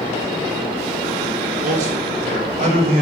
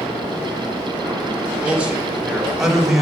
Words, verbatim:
Also, there are other things